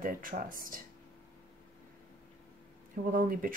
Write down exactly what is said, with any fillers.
their trust. It will only betray